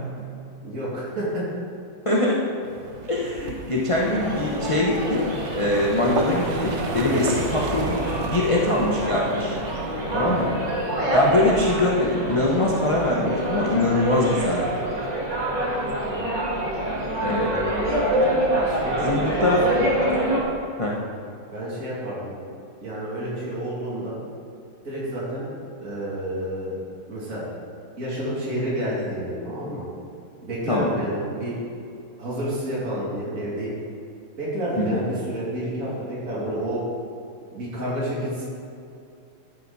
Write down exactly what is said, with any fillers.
Yok. Geçen gün bir şeye gittik, e, mangala gittik. Benim eski patronum bir et almış gelmiş. Tamam mı? Ben böyle bir şey görmedim. İnanılmaz para vermiş ama inanılmaz güzel. Zımbırtlar... Ben şey yaparım. Yani öyle bir şey olduğunda direkt zaten ee, mesela yaşadığım şehre geldi diyelim, tamam mı? Beklerim tamam. Yani bir hazırsız yakalan diye evdeyim. Beklerdim yani bir süre, bir iki hafta beklerdim. O bir kargaşa